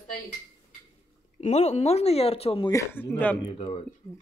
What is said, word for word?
Стоит. Можно я Артему? Не надо мне давать.